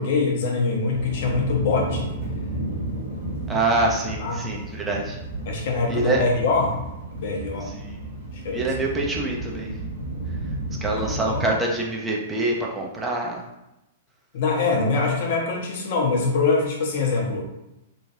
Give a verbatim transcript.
joguei, eu desanimei muito, porque tinha muito bot. Ah, sim, sim, verdade. Acho que é na época Ele do é, B R O. B R O. sim. Acho que E era ele é isso. meio pay to win também. Os caras lançaram carta de M V P pra comprar. Na, é, na minha- acho que na minha época não tinha isso não, mas o problema é que, tipo assim, exemplo,